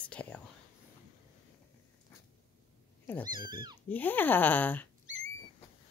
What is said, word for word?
tail. Hello, baby. Yeah.